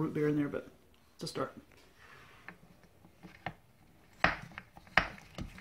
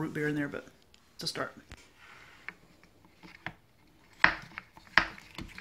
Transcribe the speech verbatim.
root beer in there, but to start.